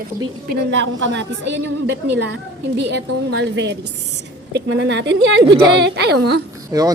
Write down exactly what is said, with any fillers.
Pinunla akong kamatis. Ayan yung bet nila, hindi etong Malveris. Tikman na natin yan, Bujek. Ayaw mo? Ayoko.